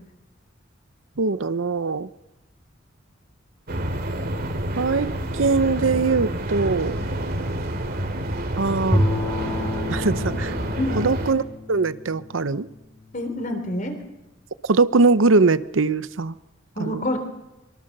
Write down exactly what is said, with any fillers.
そうだな。最近で言うと、ああ、あのさ、孤独のグルメってわかる？え、なんて？孤独のグルメっていうさ、ああ、わの、かる。